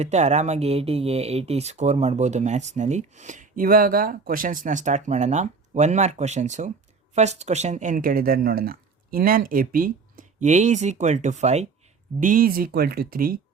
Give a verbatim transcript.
ಜೊತೆ ಆರಾಮಾಗಿ ಏಯ್ಟಿಗೆ eighty score ಮಾಡ್ಬೋದು ಮ್ಯಾಥ್ಸ್ನಲ್ಲಿ. ಇವಾಗ ಕ್ವಶನ್ಸ್ನ ಸ್ಟಾರ್ಟ್ ಮಾಡೋಣ. One mark questions. First question ಏನು ಕೇಳಿದ್ದಾರೆ ನೋಡೋಣ. ಇನ್ on A P A is equal to five, D is equal to three,